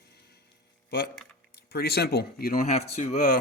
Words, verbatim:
But pretty simple. You don't have to uh,